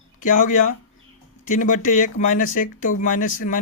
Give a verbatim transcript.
क्या हो गया, तीन बट्टे एक माइनस एक, तो माइनस